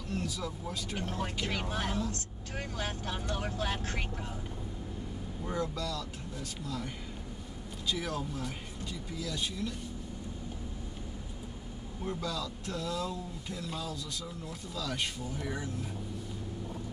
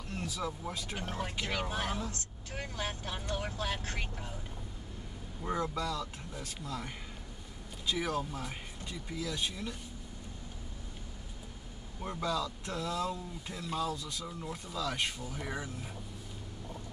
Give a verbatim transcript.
mountains of western North Carolina. Miles, turn left on Lower Flat Creek Road. We're about, that's my Geo, my G P S unit. We're about uh, ten miles or so north of Asheville here in